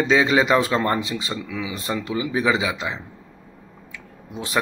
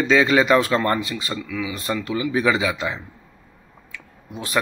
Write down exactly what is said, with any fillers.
देख लेता है उसका मानसिक संतुलन बिगड़ जाता है। वो